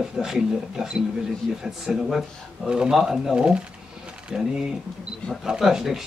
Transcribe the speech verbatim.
داخل داخل البلديه في هذه السنوات، رغم انه يعني ما تعطاش داكشي